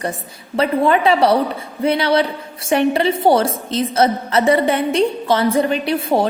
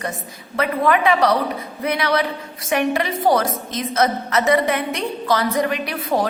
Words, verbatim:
But what about when our central force is other than the conservative force?